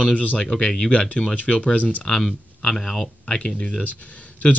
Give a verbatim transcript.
It was just like, okay, you got too much field presence. I'm I'm out. I can't do this. So it's